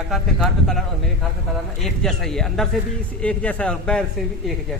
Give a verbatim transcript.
के कार का कलर और मेरे कार का कलर ना एक जैसा ही है, अंदर से भी एक जैसा है और बाहर से भी एक जैसा।